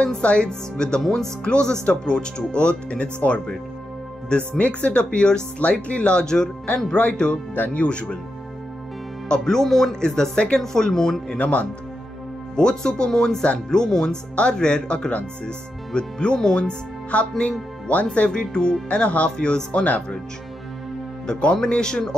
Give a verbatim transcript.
coincides with the moon's closest approach to Earth in its orbit. This makes it appear slightly larger and brighter than usual. A blue moon is the second full moon in a month. Both supermoons and blue moons are rare occurrences, with blue moons happening once every two and a half years on average. The combination